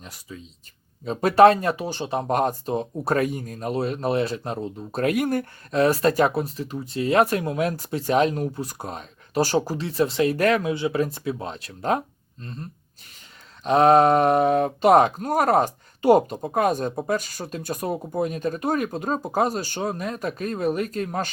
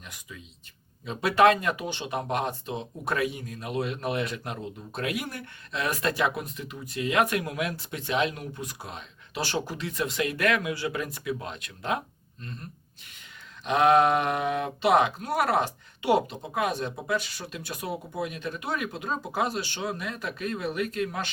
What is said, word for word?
стоїть. Питання того, що там багатство України належить народу України, стаття Конституції, я цей момент спеціально упускаю. То, що куди це все йде, ми вже, в принципі, бачимо, да? Угу. А, так, ну гаразд. Тобто, показує, по-перше, що тимчасово окуповані території, по-друге, показує, що не такий великий масштаб.